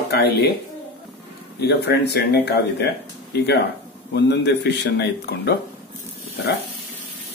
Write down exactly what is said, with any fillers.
ಕಾಯ್ಲಿ. ಈಗ ಫ್ರೆಂಡ್ಸ್ ಎಣ್ಣೆ ಕಾದಿದೆ. ಈಗ ಒಂದೊಂದೇ ಫಿಶ್ ಅನ್ನ ಎತ್ಕೊಂಡು ಈ ತರ